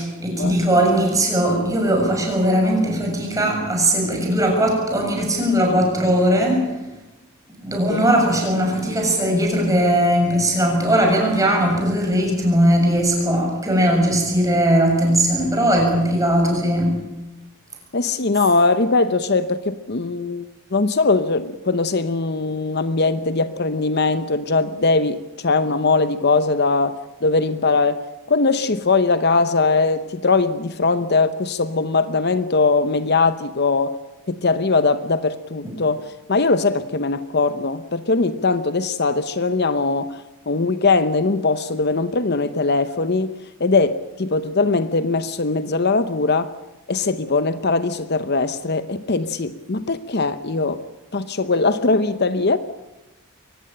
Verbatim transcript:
E ti dico, all'inizio io facevo veramente fatica a se, perché dura quattro, ogni lezione dura quattro ore, dopo un'ora facevo una fatica a stare dietro che è impressionante. Ora piano piano ho preso il ritmo e riesco a più o meno gestire l'attenzione, però è complicato, sì. Eh sì, no, ripeto, cioè, perché mh, non solo cioè, quando sei in un ambiente di apprendimento già devi, c'è una mole di cose da dover imparare. Quando esci fuori da casa e ti trovi di fronte a questo bombardamento mediatico che ti arriva da- dappertutto, ma io lo sai perché me ne accorgo? Perché ogni tanto d'estate ce ne andiamo un weekend in un posto dove non prendono i telefoni ed è tipo totalmente immerso in mezzo alla natura e sei tipo nel paradiso terrestre e pensi, ma perché io faccio quell'altra vita lì? Eh?